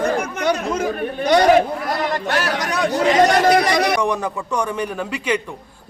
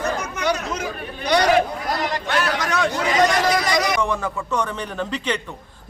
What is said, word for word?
ಕೊಟ್ಟು ಅವರ ಮೇಲೆ ನಂಬಿಕೆ ಇಟ್ಟು